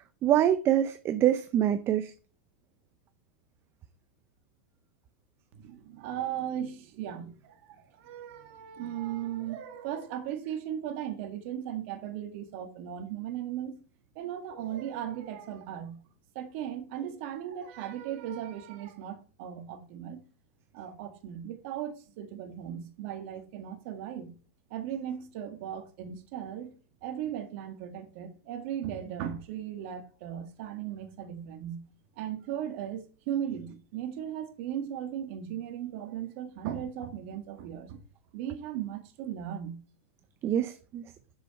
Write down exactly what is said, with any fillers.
Why does this matter? Uh, sh- yeah. Mm, first, appreciation for the intelligence and capabilities of non human animals. We're not the only architects on Earth. Second, understanding that habitat preservation is not uh, optimal, uh, optional. Without suitable homes, wildlife cannot survive. Every next uh, box installed, every wetland protected, every dead uh, tree left uh, standing makes a difference. And third is humility. Nature has been solving engineering problems for hundreds of millions of years. We have much to learn. Yes, yes.